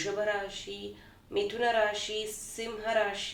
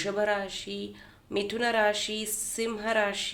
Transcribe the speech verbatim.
ವೃಷಭ ರಾಶಿ, ಮಿಥುನ ರಾಶಿ, ಸಿಂಹ ರಾಶಿ,